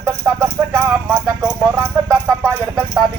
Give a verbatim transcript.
Delta da Sega, Madako Morana, Data Fire, Delta